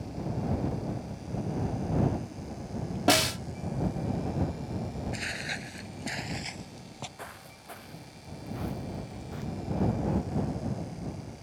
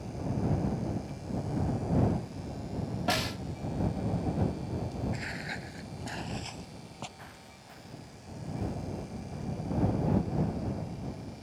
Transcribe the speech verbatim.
(no speech)